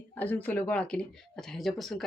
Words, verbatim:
अजून फुलं गोळा केली. आता ह्याच्यापासून काय